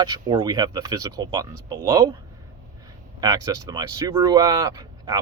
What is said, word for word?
or we have the physical buttons below, access to the My Subaru app,